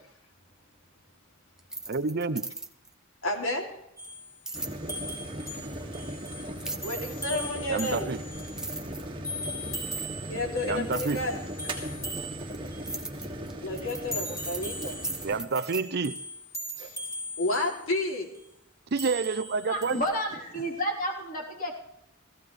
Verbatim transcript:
Ayo digendi. Abe. Wedding ceremony ya leo. Ya mtafiti. Najua tena kufanyika. Ya mtafiti. Wapi? Tije ile haja kwanza. Mbona msikilizaji hapo mnapiga